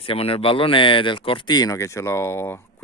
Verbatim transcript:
Siamo nel vallone del Cortino, che ce l'ho